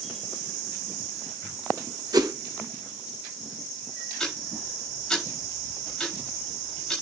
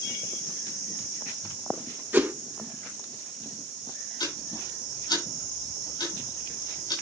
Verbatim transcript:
(no speech)